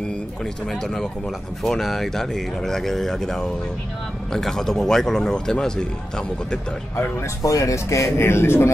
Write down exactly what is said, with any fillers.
Con instrumentos nuevos como la zanfona y tal, y la verdad que ha quedado, ha encajado todo muy guay con los nuevos temas y estamos muy contentos. A ver, a ver un spoiler es que el disco